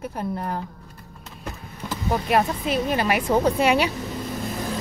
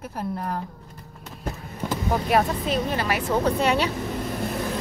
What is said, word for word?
Cái phần uh, cột kèo sắt siêu như là máy số của xe nhé.